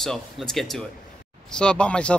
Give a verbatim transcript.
So let's get to it. So I bought myself